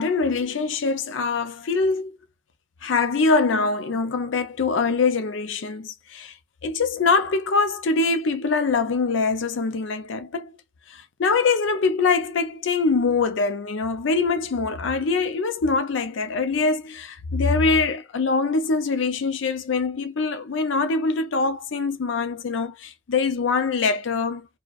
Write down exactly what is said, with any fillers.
Modern relationships uh, feel heavier now, you know, compared to earlier generations. It's just not because today people are loving less or something like that, but nowadays, you know, people are expecting more than, you know, very much more. Earlier, it was not like that. Earlier, there were long distance relationships when people were not able to talk since months, you know, there is one letter